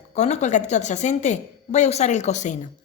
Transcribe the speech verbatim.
conozco el cateto adyacente, voy a usar el coseno.